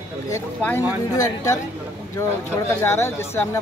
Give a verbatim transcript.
एक fine video editor जो छोड़कर जा रहा है, जिससे हमने